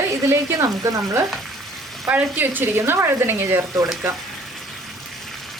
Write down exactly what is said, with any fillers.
ഇതിലേക്ക് നമുക്ക് നമ്മൾ വഴറ്റി വെച്ചിരിക്കുന്ന വഴുതനങ്ങ ചേർത്ത് കൊടുക്കാം.